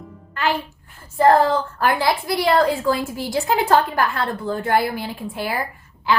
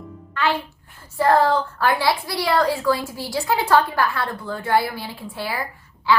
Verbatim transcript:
Hi. So our next video is going to be just kind of talking about how to blow dry your mannequin's hair.